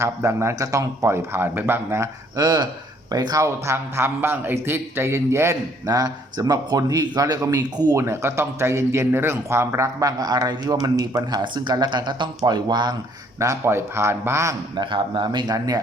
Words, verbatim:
ครับดังนั้นก็ต้องปล่อยผ่านไปบ้างนะเออไปเข้าทางธรรมบ้างไอ้ทิศใจเย็นๆนะสำหรับคนที่เขาเรียกว่ามีคู่เนี่ยก็ต้องใจเย็นๆในเรื่องความรักบ้างอะไรที่ว่ามันมีปัญหาซึ่งกันและกันก็ต้องปล่อยวางนะปล่อยผ่านบ้างนะครับนะไม่งั้นเนี่ย